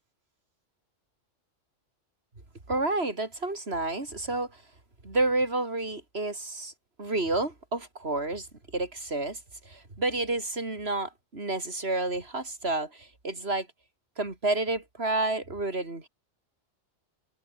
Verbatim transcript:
All right, that sounds nice. So the rivalry is real, of course, it exists, but it is not necessarily hostile. It's like competitive pride rooted in